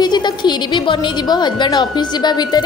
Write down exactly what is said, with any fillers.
तो खीरी भी बनी जीव हजबैंड ऑफिस जावा भितर